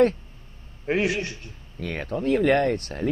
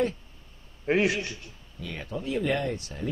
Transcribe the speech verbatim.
Риски. Нет, он является